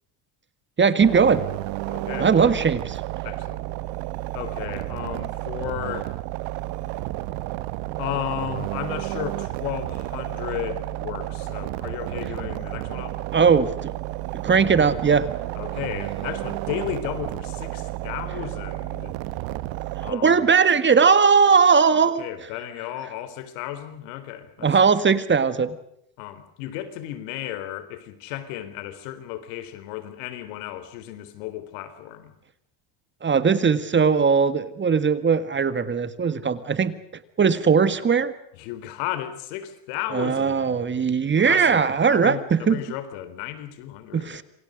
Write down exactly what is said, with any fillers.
Yeah, keep going. I Okay, love shapes. excellent. Okay, um, for um, I'm not sure if twelve hundred works. Um, are you okay doing the next one up? Oh, crank it up. Yeah. Okay, next one, daily double for six thousand. We're Um, betting it all. okay, betting it all, all six thousand. Okay, let's see. All six thousand. Um, you get to be mayor if you check in at a certain location more than anyone else using this mobile platform. Uh, this is so old. What is it? What I remember this. What is it called? I think what is Foursquare? You got it, six thousand. Oh Impressive. yeah. All That bring, that right. brings you up to ninety-two hundred.